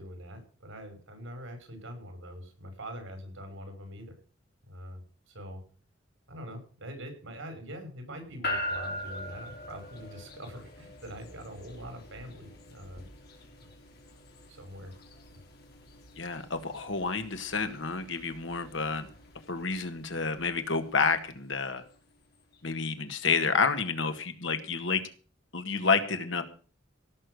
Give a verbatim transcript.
doing that, but I, I've never actually done one of those. My father hasn't done one of them either. Uh, so, I don't know. It, it might, I, yeah, it might be worthwhile doing that. I'll probably discover that I've got a whole lot of family uh, somewhere. Yeah, of Hawaiian descent, huh? Give you more of a of a reason to maybe go back and uh, maybe even stay there. I don't even know if you like you like you liked it enough